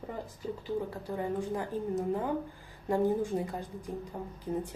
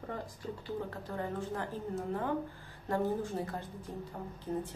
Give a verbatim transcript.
про структуру, которая нужна именно нам. Нам не нужны каждый день там кинотеатры.